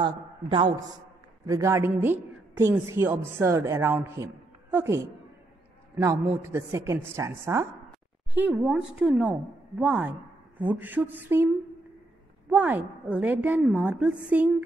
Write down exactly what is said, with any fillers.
uh, doubts regarding the things he observed around him. Okay, now move to the second stanza. He wants to know why wood should swim, why lead and marble sing,